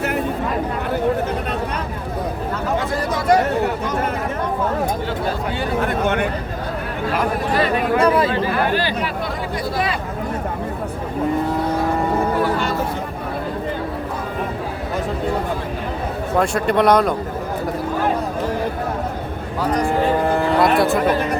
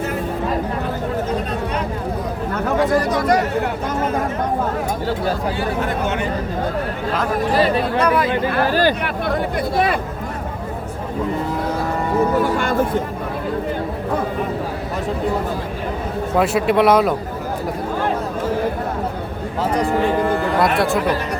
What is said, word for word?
পঁয়ষট্টি বলা হলো, বাচ্চা ছোট।